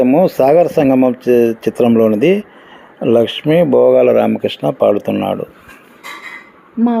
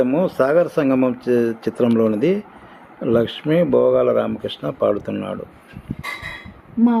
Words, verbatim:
సాగర సంగమం చిత్రంలోనిది లక్ష్మీ భోగాల రామకృష్ణ పాడుతున్నాడు. మా